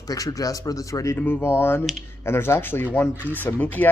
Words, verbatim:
Picture Jesper that's ready to move on. And there's actually one piece of Mookie